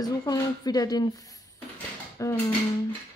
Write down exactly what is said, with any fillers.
Wir suchen wieder den ähm,